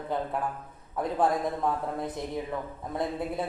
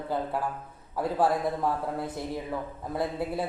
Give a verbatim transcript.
കേൾക്കണം, അവർ പറയുന്നത് മാത്രമേ ശരിയുള്ളൂ. നമ്മൾ എന്തെങ്കിലും